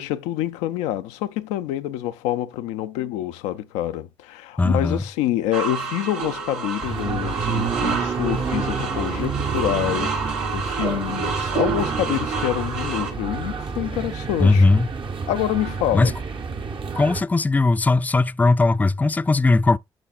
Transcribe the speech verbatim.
tinha tudo encaminhado. Só que também, da mesma forma, pra mim não pegou, sabe, cara? Mas Aham. assim, é, eu fiz algumas cadeiras no, no curso, eu fiz antropologia cultural, eu fiz algumas cadeiras que eram de núcleo e foi interessante. Uhum. Agora me Mas fala. co- como você conseguiu, só, só te perguntar uma coisa, como você conseguiu